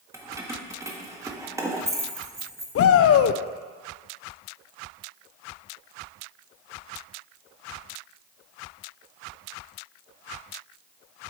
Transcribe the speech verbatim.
(no speech)